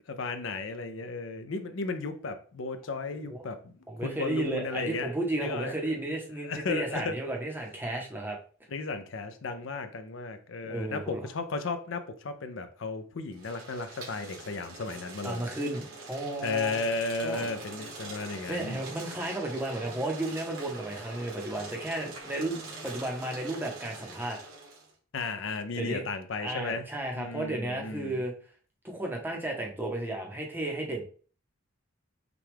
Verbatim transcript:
สะพานไหนอะไรเงี้ยเออนี่มันนี่มันยุคแบบโบจอยยุคแบบผมไม่เคยได้ยินเลยอะไรเงี้ยผมพูดจริงนะผมไม่เคยได้ยินนิตยสารนี้มาก่อนนิตยสารแคชเหรอครับนิตยสารแคชดังมากดังมากเออหน้าปกเขาชอบเขาชอบหน้าปกชอบเป็นแบบเอาผู้หญิงน่ารักน่ารักสไตล์เด็กสยามสมัยนั้นมาลงมาขึ้นเออเป็นประมาณอย่างเงี้ยมันคล้ายกับปัจจุบันเหมือนกันเพราะว่ายุคนี้มันวนกลับไปครั้งนึงปัจจุบันแต่แค่ในรุ่นปัจจุบันมาในรูปแบบการสัมภาษณ์อ่าอ่ามีเรียต่างไปใช่ไหมใช่ครับเพราะเดี๋ยวนี้คือทุกคนตั้งใจแต่งตัวไปสยามให้เท่ให้เด่น